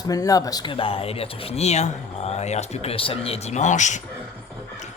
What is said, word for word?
semaine là parce que bah elle est bientôt finie, hein. Euh, il reste plus que samedi et dimanche.